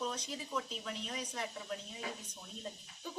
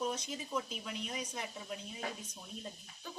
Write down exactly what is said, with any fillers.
ਕਰੋਸ਼ੀਏ ਦੀ ਕੋਟੀ ਬਣੀ ਹੋਏ, ਸਵੈਟਰ ਬਣੀ ਹੋਈ, ਇਹਦੀ ਸੋਹਣੀ ਲੱਗੀ।